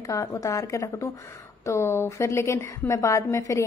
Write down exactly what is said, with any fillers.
उतार के रख दूं तो फिर, लेकिन मैं बाद में फिर